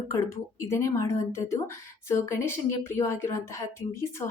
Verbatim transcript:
ಕಡುಬು ಇದನ್ನೇ ಮಾಡುವಂಥದ್ದು. ಸೊ ಗಣೇಶನಿಗೆ ಪ್ರಿಯವಾಗಿರುವಂತಹ ತಿಂಡಿ. ಸೊ